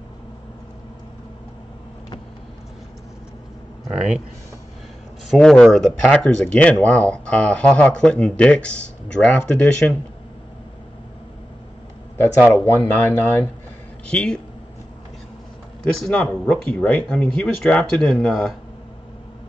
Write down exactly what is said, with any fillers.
All right. For the Packers again, wow. Uh, Ha Ha Clinton-Dix draft edition. That's out of one ninety-nine. He, this is not a rookie, right? I mean, he was drafted in uh,